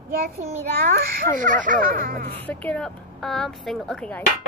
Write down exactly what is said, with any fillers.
예스입니다. Turn that roll. Let's stick it up. Um, thing. Okay, guys.